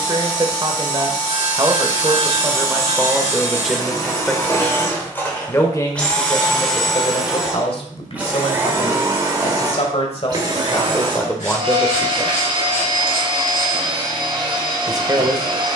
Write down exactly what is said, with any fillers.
experience at topping that. However short the plunder might fall, there are legitimate expectations. No game suggesting that the presidential palace would be so unhappy as to suffer itself baffled by the wand of a secret. His careless